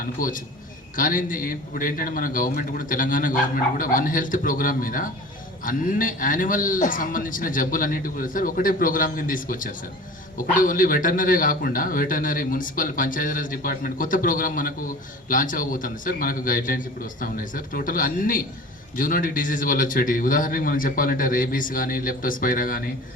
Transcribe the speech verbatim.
అనుకోవచ్చు. కానీ ఇప్పుడు ఏంటంటే మన గవర్నమెంట్ కూడా తెలంగాణ గవర్నమెంట్ కూడా వన్ హెల్త్ ప్రోగ్రామ్ మీద అన్ని యానిమల్ సంబంధించిన జబ్బులు అన్నిటి కూడా సార్ ఒకటే ప్రోగ్రామ్ కింద తీసుకొచ్చారు సార్. ఒకటే ఓన్లీ వెటర్నరీ కాకుండా వెటర్నరీ మున్సిపల్ పంచాయతీరాజ్ డిపార్ట్మెంట్ కొత్త ప్రోగ్రామ్ మనకు లాంచ్ అవ్వబోతుంది సార్. మనకు గైడ్ లైన్స్ ఇప్పుడు వస్తూ ఉన్నాయి సార్. టోటల్ అన్ని జూనోటిక్ డిసీజ్ వల్ల వచ్చేటి ఉదాహరణకి మనం చెప్పాలంటే రేబీస్ కానీ లెప్టోస్పైరా కానీ